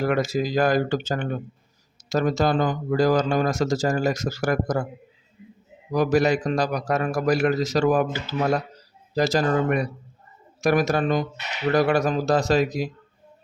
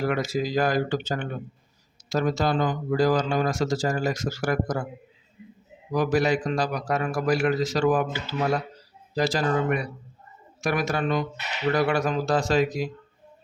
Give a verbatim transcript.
गडाचे या यूट्यूब चॅनलवर. तर मित्रांनो, व्हिडिओवर नवीन असेल तर चॅनलला एक सबस्क्राईब करा व बेल आयकॉन दाबा, कारण का बैलगाडीचे सर्व अपडेट तुम्हाला या चॅनलवर मिळेल. तर मित्रांनो, व्हिडिओ काढायचा मुद्दा असा आहे की